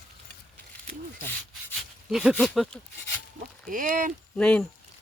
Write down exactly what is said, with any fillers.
บ่เห็นนี่